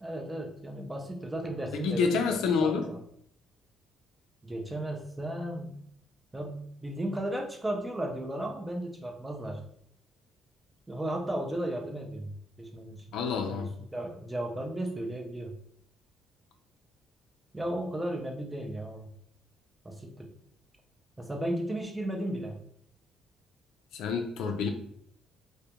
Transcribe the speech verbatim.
Evet evet yani basittir. Zaten Peki derslikleri de geçemezse ne olur? kısaltma. Geçemezsen ya bildiğim kadarıyla çıkartıyorlar diyorlar ama bence çıkartmazlar. Ya hatta hoca da yardım ediyor geçmen için. Allah Sağ Allah. olsun. Ya, cevaplarını bile söyleyebiliyor. Ya o kadar önemli değil ya. Basittir. Mesela ben gittim hiç girmedim bile. Sen torpil.